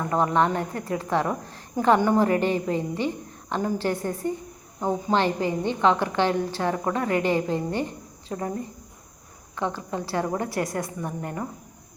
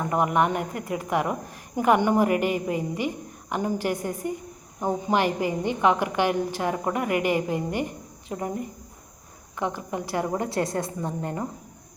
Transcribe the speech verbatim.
అంట వాళ్ళ నాన్న అయితే తిడతారు. ఇంకా అన్నము రెడీ అయిపోయింది. అన్నం చేసేసి ఉప్మా అయిపోయింది. కాకరకాయల చారు కూడా రెడీ అయిపోయింది. చూడండి, కాకరకాయల చారు కూడా చేసేస్తున్నాను నేను.